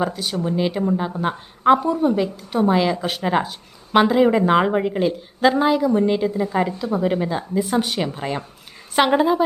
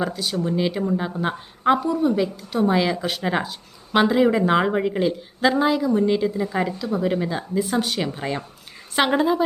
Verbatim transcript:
പ്രവർത്തിച്ച് മുന്നേറ്റമുണ്ടാക്കുന്ന അപൂർവ വ്യക്തിത്വമായ കൃഷ്ണരാജ് മന്ത്രയുടെ നാൾ വഴികളിൽ നിർണായക മുന്നേറ്റത്തിന് കരുത്തു പകരുമെന്ന് നിസ്സംശയം പറയാം. സംഘടനാ